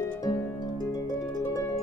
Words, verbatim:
(no speech)